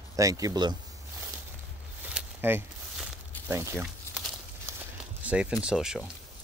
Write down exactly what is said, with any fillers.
Thank you, Blue. Hey, thank you. Safe and social.